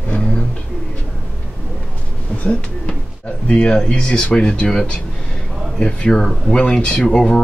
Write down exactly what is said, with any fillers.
And that's it. The uh, easiest way to do it, if you're willing to over